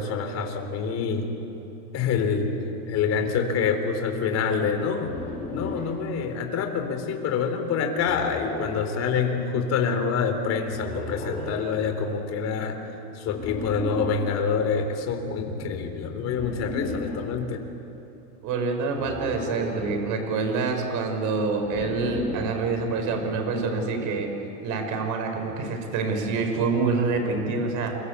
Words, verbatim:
Personajazo. A mí, el, el gancho que puso al final de no, no, no me atrápeme, sí, pero vengan por acá. Y cuando salen justo a la rueda de prensa para presentarlo allá como que era su equipo de nuevos Vengadores, eso fue increíble. A mí me dio mucha risa, honestamente. Volviendo a la parte de Cedric, ¿recuerdas cuando él agarró y desapareció a la primera persona? Así que la cámara como que se estremeció y fue muy repentino, o sea.